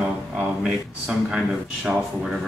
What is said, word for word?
I'll, I'll make some kind of shelf or whatever